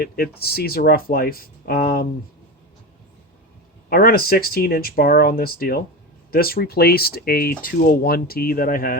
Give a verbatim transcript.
it, it sees a rough life. Um, I run a sixteen inch bar on this deal. This replaced a two oh one T that I had.